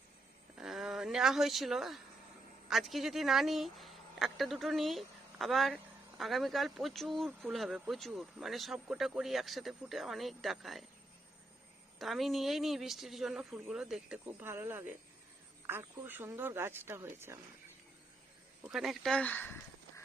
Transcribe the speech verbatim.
নেওয়া হয়েছিল। আজকে যদি না নিই, একটা দুটো নিই, আবার আগামীকাল প্রচুর ফুল হবে, প্রচুর, মানে সবকটা করি একসাথে ফুটে অনেক দেখায়। তো আমি নিয়েই নিই বৃষ্টির জন্য, ফুলগুলো দেখতে খুব ভালো লাগে আর খুব সুন্দর গাছটা হয়েছে আমার। ওখানে একটা